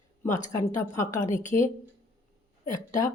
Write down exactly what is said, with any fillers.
মাঝখানটা ফাঁকা রেখে একটা